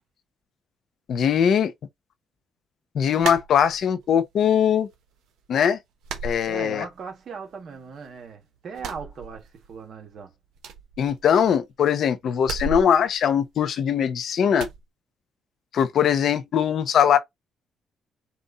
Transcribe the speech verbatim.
de, de uma classe um pouco, né? É, é uma classe alta mesmo, né? É, até alta, eu acho, se for analisar. Então, por exemplo, você não acha um curso de medicina por, por exemplo, um salário...